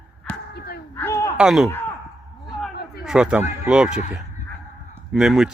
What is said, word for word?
А ну, що там, хлопчики? Не муть.